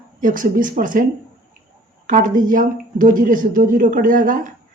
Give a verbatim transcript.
एक सौ बीस परसेंट काट दीजिए। अब दो जीरो से दो जीरो कट जाएगा,